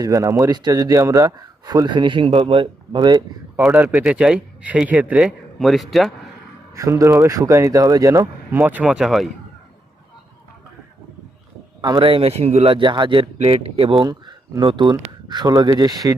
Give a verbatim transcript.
আসবে না। মরিচটা যদি আমরা ফুল ফিনিশিং ভাবে পাউডার পেতে চাই সেই ক্ষেত্রে মরিচটা সুন্দরভাবে শুকায় নিতে হবে যেন মচমচা হয়। আমরা এই মেশিনগুলো জাহাজের প্লেট এবং নতুন ষোলো গেজের শিট